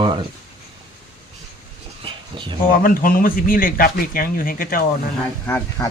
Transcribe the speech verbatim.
เพราะว่ามันทนมันสิมีเหล็กดับเหล็กยังอยู่ให้กระเจ้านั่นหาหา